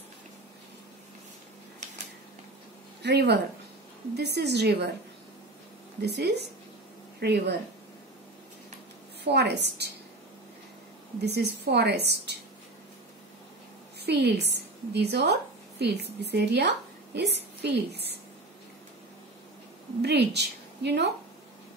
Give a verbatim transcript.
River. This is river. This is river. Forest. This is forest. Fields. These are fields. This area is fields. Bridge. You know,